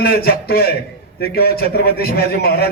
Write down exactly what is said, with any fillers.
जगतोय ते केवळ छत्रपती शिवाजी महाराज